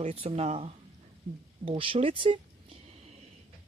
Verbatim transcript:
na bušilici